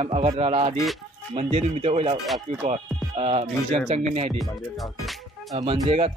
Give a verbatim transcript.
Agartala di मंदिर में तो ओला आपको को म्यूजियम चंगने है दी मंदिर का